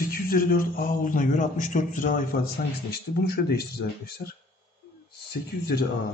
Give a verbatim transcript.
iki üzeri dört a olduğuna göre altmış dört üzeri a ifadesi hangisine eşittir? Bunu şöyle değiştireceğiz arkadaşlar. sekiz üzeri a